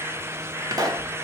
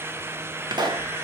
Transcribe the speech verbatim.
(no speech)